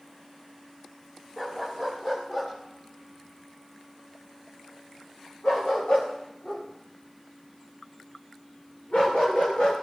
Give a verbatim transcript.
(no speech)